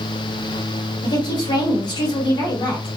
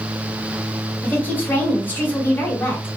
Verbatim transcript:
If it keeps raining, the streets will be very wet.